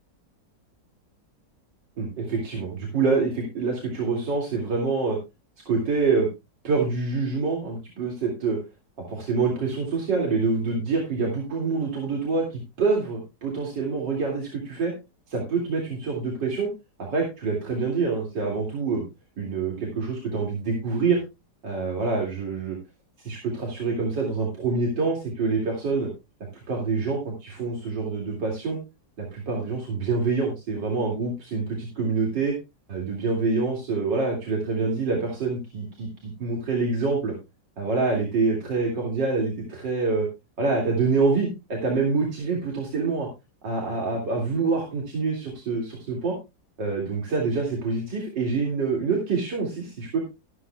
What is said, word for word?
Mmh, effectivement. Du coup, là, effec là, ce que tu ressens, c'est vraiment, heu, ce côté, heu, peur du jugement, un petit peu cette, heu, pas forcément une pression sociale, mais de de te dire qu'il y a beaucoup de monde autour de toi qui peuvent potentiellement regarder ce que tu fais. Ça peut te mettre une sorte de pression. Après, tu l'as très bien dit, hein, c'est avant tout, heu, une, heu, quelque chose que tu as envie de découvrir. Heu, voilà, je je si je peux te rassurer comme ça dans un premier temps, c'est que les personnes, la plupart des gens, quand ils font ce genre de de passion, la plupart des gens sont bienveillants. C'est vraiment un groupe, c'est une petite communauté, heu, de bienveillance, heu, voilà, tu l'as très bien dit, la personne qui qui qui te montrait l'exemple, ah voilà, elle était très cordiale, elle était très, heu, voilà, elle t'a donné envie, elle t'a même motivé potentiellement à à à à vouloir continuer sur ce sur ce point, heu, donc ça déjà c'est positif et j'ai une, une autre question aussi si je peux?